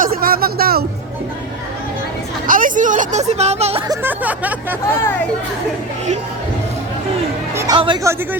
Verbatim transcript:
Si Mamang daw. Ah, may sinulat daw si Mamang. Oh my God, di ko